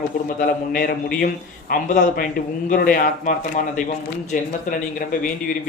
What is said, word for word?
குடும்பத்தால் முன்னேற முடியும். ஐம்பதாவது பாயிண்ட், உங்களுடைய ஆத்மார்த்தமான தெய்வம் முன் ஜென்மத்தில் நீங்கள் ரொம்ப வேண்டி விரும்பி